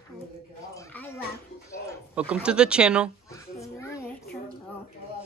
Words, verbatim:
Welcome to the channel.